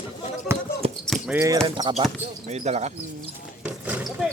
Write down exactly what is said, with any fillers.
May renta ka ba? May dala ka?